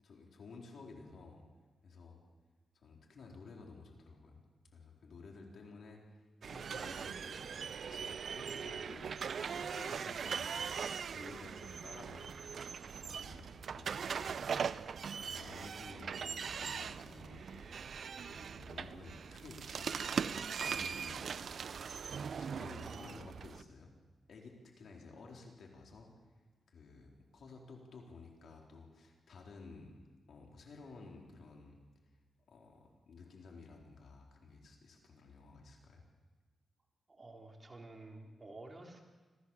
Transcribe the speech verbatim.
좋은 추억이 돼서, 그래서 저는 특히나 노래가 너무 좋더라고요. 그래서 그 노래들 때문에 애기 특히나 이제 어렸을 때 봐서 그 커서 또 또 보니까 또 다른 어, 뭐 새로운 그런 어, 느낀 점이라든가 그런 게 있, 있었던 그런 영화가 있을까요? 어, 저는 어렸을